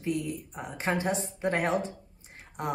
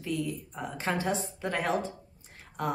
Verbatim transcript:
the uh, contest that I held.